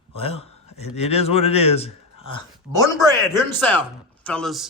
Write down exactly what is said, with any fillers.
Well, it, it is what it is. Uh, born and bred here in the South, fellas.